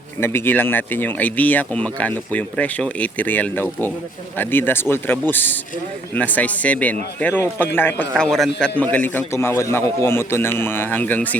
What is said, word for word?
Nabigyan lang natin yung idea kung magkano po yung presyo, eighty real daw po. Adidas Ultra Boost na size seven. Pero pag nakipagtawaran ka at magaling kang tumawad, makukuha mo to ng mga hanggang